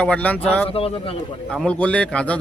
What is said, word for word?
वडिलांचा अमोल कोल्हे खासदार